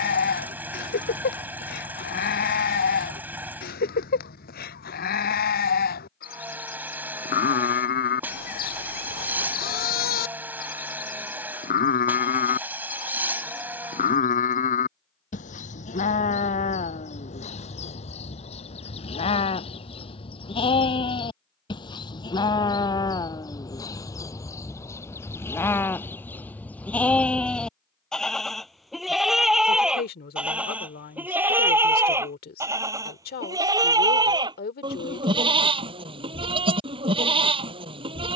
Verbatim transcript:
Education was along other lines to of Mister Waters, and Charles, bewildered, overjoyed,